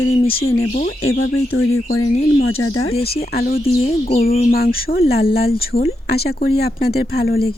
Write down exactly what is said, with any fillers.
মিশিয়ে নেব। এভাবেই তৈরি করে নিন মজাদার দেশি আলু দিয়ে গরুর মাংস লাল লাল ঝোল। আশা করি আপনাদের ভালো লেগে